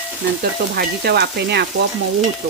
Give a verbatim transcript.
नंतर तो भाजीच्या वाफेने आपोआप मऊ होतो.